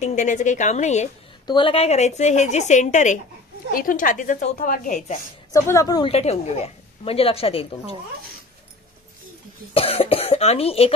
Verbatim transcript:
देण्याचं काही काम नाहीये. तुम्हाला काय करायचं, हे जे सेंटर आहे इथून छातीचा चौथा भाग घ्यायचा आहे. सपोज आपण उलट ठेवून घेऊया म्हणजे लक्षात येईल तुमच्या. आणि एका